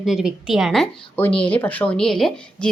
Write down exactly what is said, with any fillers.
ഒരു വ്യക്തിയാണ് ഒനിയൽ. പക്ഷെ ഒനിയൽ